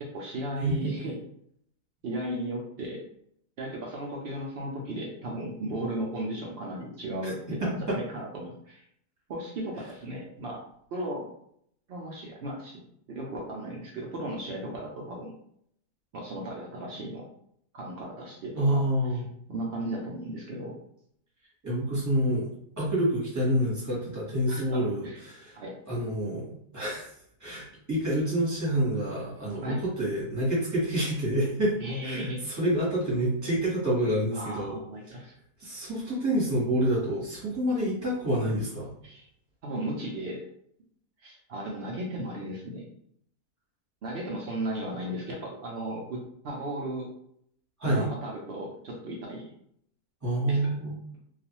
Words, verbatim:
結構試合、試合によって、試合というかその時のその時で多分ボールのコンディションかなり違ってたんじゃないかなと思います。公式とかだとね、まあ、プロ、プロの試合、まあ、しよくわかんないんですけど、プロの試合とかだと多分、まあその度新しいの缶から出してあとか、あ。そんな感じだと思うんですけど、いや、僕、その、握力鍛えるのに使ってたテニスボーあ、ル、はい、あの、一回うちの師範が、あの、はい。怒って投げつけてきて ええそれが当たってめっちゃ痛かった覚えがあるんですけど、ああー、痛そう。ソフトテニスのボールだとそこまで痛くはないんですか？多分無知で、ああ、でも投げてもあれですね。投げてもそんなにはないんですけど、やっぱ、あの、打ったボールはい。が当たるとちょっと痛いあです。あ。